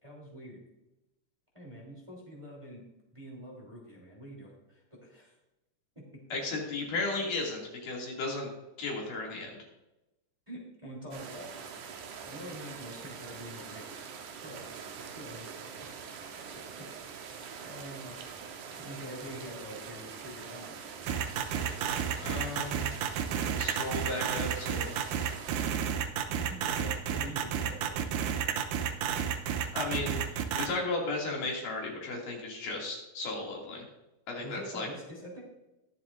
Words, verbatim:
That was weird. Hey man, you're supposed to be loving, be in love with Rukia, man. What are you doing? Except he apparently isn't, because he doesn't get with her in the end. I'm gonna talk about it. I mean, we talked about best animation already, which I think is just Solo Leveling. I think that's like,